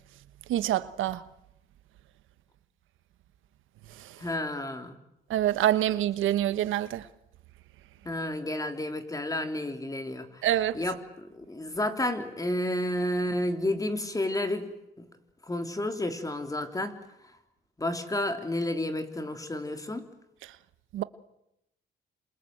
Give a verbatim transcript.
Hiç hatta. Ha. Evet, annem ilgileniyor genelde. Ha, genelde yemeklerle anne ilgileniyor. Evet. Yap, zaten e, yediğimiz şeyleri konuşuyoruz ya şu an zaten. Başka neleri yemekten hoşlanıyorsun? Ba-